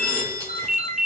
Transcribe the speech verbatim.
(no speech)